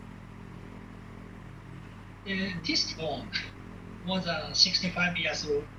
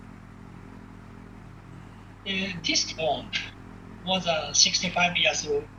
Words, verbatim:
Uh, this phone more than sixty-five years old.